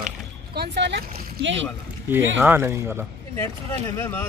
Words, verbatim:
कौन सा वाला? यही ये, ये हाँ नवीन वाला नेचुरल है मैम।